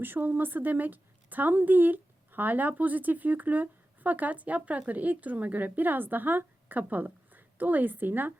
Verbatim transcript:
olması demek. Tam değil, hala pozitif yüklü fakat yaprakları ilk duruma göre biraz daha kapalı. Dolayısıyla